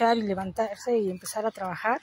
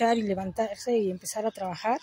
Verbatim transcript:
aprovechar y levantarse y empezar a trabajar.